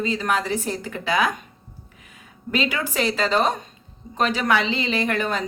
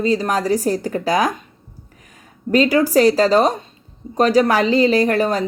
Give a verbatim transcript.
இது மாதிரி சேர்த்துக்கிட்டா பீட்ரூட் சேர்த்ததோ கொஞ்சம் மல்லி இலைகளும் வந்து